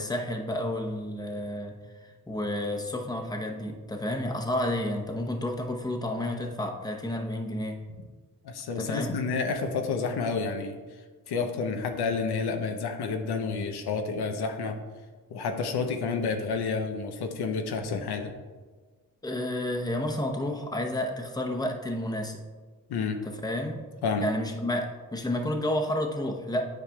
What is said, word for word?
الساحل بقى وال والسخنة والحاجات دي، انت فاهم؟ يعني اسعار عادية، انت ممكن تروح تاكل فول وطعمية وتدفع تلاتين اربعين جنيه. بس انت بس اسمع ان فاهم؟ هي اخر فتره زحمه قوي يعني. في اكتر من حد قال ان هي لا بقت زحمه جدا، والشواطئ بقت زحمه، وحتى الشواطئ كمان بقت غاليه، المواصلات فيها مبقتش احسن حاجه. اه، هي مرسى مطروح عايزة تختار الوقت المناسب، انت امم. فاهم؟ يعني فاهمك. مش لما مش لما يكون الجو حر تروح، لا،